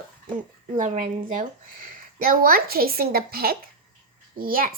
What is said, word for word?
Lorenzo. The one chasing the pig? Yes.